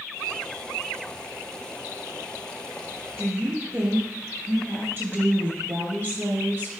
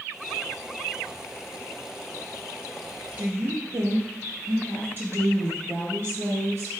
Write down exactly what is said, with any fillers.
Do you think you have to deal with galley slaves